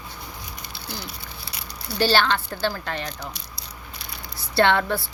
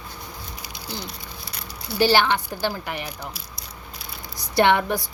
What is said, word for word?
ഇത് ലാസ്റ്റത്തെ മിഠായി കേട്ടോ. Star bus